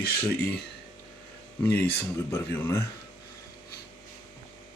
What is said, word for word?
i mniej są wybarwione.